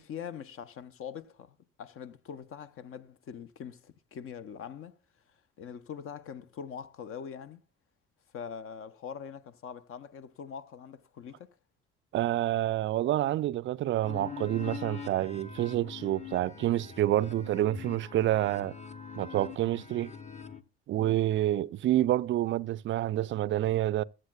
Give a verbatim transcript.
فيها مش عشان صعوبتها، عشان الدكتور بتاعها كان مادة الكيمستري، الكيمياء العامة، لأن الدكتور بتاعها كان دكتور معقد قوي يعني. فالحوار هنا كان صعب. انت عندك اي دكتور معقد عندك في كليتك؟ آه والله أنا عندي دكاترة معقدين مثلا بتاع الفيزيكس وبتاع الكيمستري، برضو تقريبا في مشكلة مع بتوع الكيمستري. وفي برضو مادة اسمها هندسة مدنية، ده